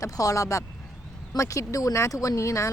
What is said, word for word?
แต่พอเราแบบมาคิดดูนะทุกวันนี้นะ